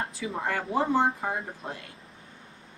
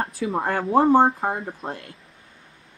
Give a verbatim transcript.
Two more. I have one more card to play.